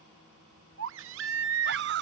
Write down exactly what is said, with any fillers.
(no speech)